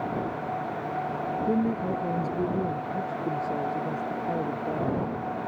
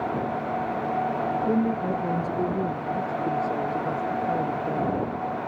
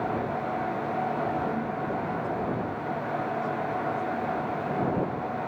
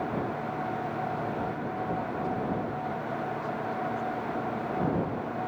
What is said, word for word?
When your outlines will be